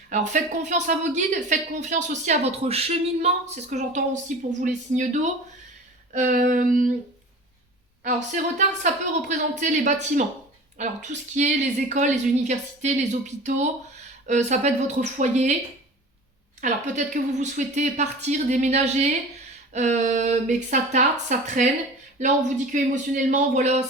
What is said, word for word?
Alors faites confiance à vos guides, faites confiance aussi à votre cheminement, c'est ce que j'entends aussi pour vous les signes d'eau. Euh, alors ces retards, ça peut représenter les bâtiments. Alors tout ce qui est les écoles, les universités, les hôpitaux, euh, ça peut être votre foyer. Alors peut-être que vous vous souhaitez partir, déménager, euh, mais que ça tarde, ça traîne. Là on vous dit que émotionnellement, voilà,